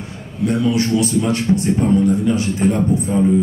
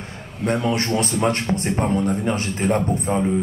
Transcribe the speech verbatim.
Même en jouant ce match, je ne pensais pas à mon avenir. J'étais là pour faire le